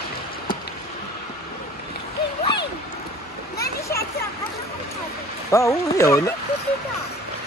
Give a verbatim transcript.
اه هو هي ولا